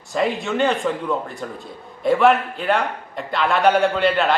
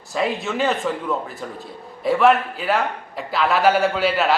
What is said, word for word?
সেই জন্যে সন্দুর অপারেশন হচ্ছে। এবার এরা একটা আলাদা আলাদা করে একটা